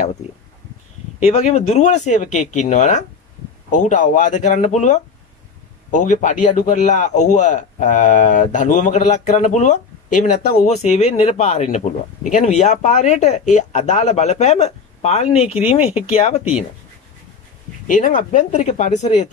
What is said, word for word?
තියෙනවා. ඒ වගේම දුර්වල සේවකයෙක් ඉන්නවා නම් ඔහුට අවවාද කරන්න පුළුවන්. ඔහුගේ පඩි අඩු කරලා ඔහුව දඬුවමකට ලක් කරන්න පුළුවන්. එහෙම නැත්නම් ඔහුව සේවයෙන් නිරපාරින්න පුළුවන්. ඒ කියන්නේ ව්‍යාපාරයට ඒ අදාළ බලපෑම පාලනය කිරීමේ හැකියාව තියෙනවා. එහෙනම් අභ්‍යන්තරික පරිසරය